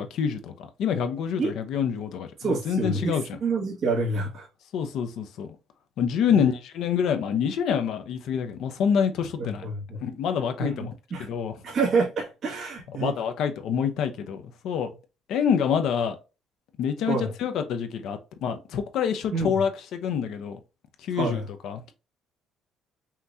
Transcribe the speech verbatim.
きゅうじゅうとか、今ひゃくごじゅうとかひゃくよんじゅうごとかじゃん。そうっすよ全然違うじゃん。そんな時期あるんや。そうそうそうそう。もうじゅうねん、にじゅうねんぐらい、まあにじゅうねんはまあ言い過ぎだけど、もうそんなに年取ってない。うんまだ若いと思ってるけど、まだ若いと思いたいけど、そう、円がまだめちゃめちゃ強かった時期があって、まあそこから一生凋落していくんだけど、きゅうじゅうとか、